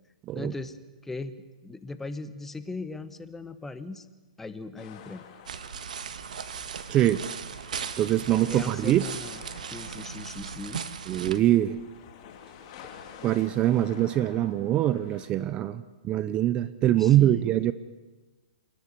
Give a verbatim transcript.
No, O- entonces, ¿qué? De, de países, yo sé que de Ámsterdam a París hay un, hay un tren. sí. Entonces vamos De para París. Ámsterdam a... Sí, sí, sí, sí, sí. Uy, París además es la ciudad del amor, la ciudad más linda del mundo, diría Sí. yo.